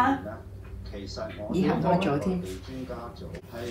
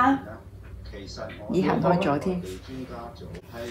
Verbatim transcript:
以後多咗添。